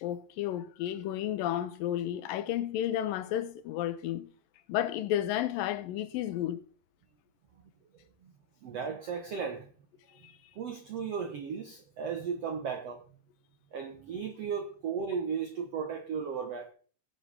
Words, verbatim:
Okay, okay, going down slowly. I can feel the muscles working, but it doesn't hurt, which is good. That's excellent. Push through your heels as you come back up and keep your core engaged to protect your lower back.